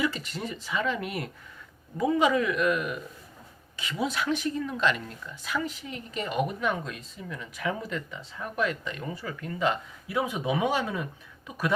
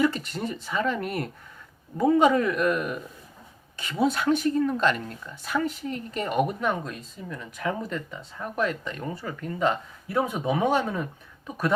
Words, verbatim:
이렇게 진짜 사람이 뭔가를 어, 기본 상식이 있는 거 아닙니까? 상식에 어긋난 거 있으면 잘못했다, 사과했다, 용서를 빈다 이러면서 넘어가면은 또 그